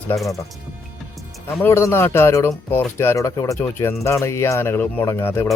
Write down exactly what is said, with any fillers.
മനസ്സിലാക്കണം കേട്ടോ. നമ്മളിവിടുത്തെ നാട്ടുകാരോടും ഫോറസ്റ്റുകാരോടൊക്കെ ഇവിടെ ചോദിച്ചു എന്താണ് ഈ ആനകൾ മുടങ്ങാതെ ഇവിടെ